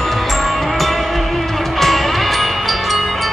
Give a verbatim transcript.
(no speech)